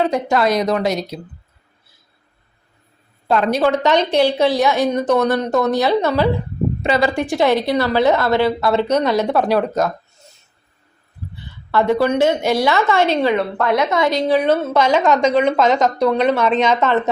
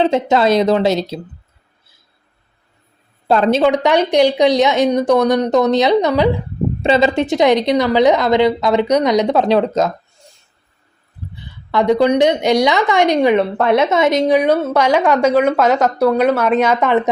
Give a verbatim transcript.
തെറ്റായതുകൊണ്ടായിരിക്കും. പറഞ്ഞു കൊടുത്താൽ കേൾക്കില്ല എന്ന് തോന്നു തോന്നിയാൽ നമ്മൾ പ്രവർത്തിച്ചിട്ടായിരിക്കും നമ്മൾ അവർ അവർക്ക് നല്ലത് പറഞ്ഞു കൊടുക്കുക. അതുകൊണ്ട് എല്ലാ കാര്യങ്ങളിലും പല കാര്യങ്ങളിലും പല കഥകളും പല തത്വങ്ങളും അറിയാത്ത ആൾക്കാർ